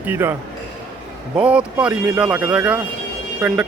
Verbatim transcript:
ਕੀ ਦਾ ਬਹੁਤ ਭਾਰੀ ਮੇਲਾ ਲੱਗਦਾ ਹੈਗਾ ਪਿੰਡ